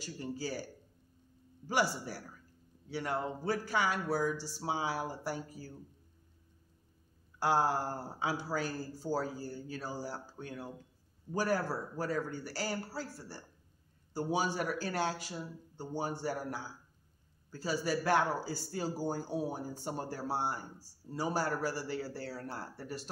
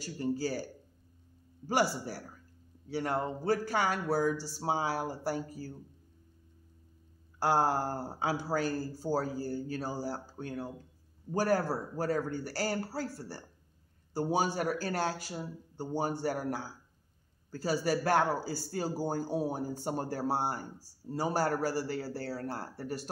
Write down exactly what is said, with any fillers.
you can get, bless a veteran. You know, with kind words, a smile, a thank you. Uh, I'm praying for you, you know, that, you know, whatever, whatever it is. And pray for them. The ones that are in action, the ones that are not. Because that battle is still going on in some of their minds, no matter whether they are there or not. That they're